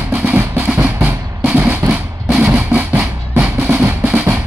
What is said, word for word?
(no speech)